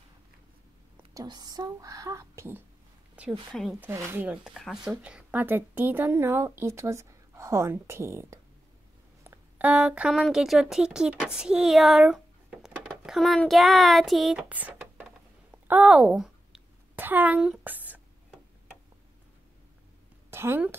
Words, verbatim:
They're so happy to paint a real castle, but they didn't know it was haunted. Uh, come and get your tickets here. Come and get it. Oh, thanks. Thank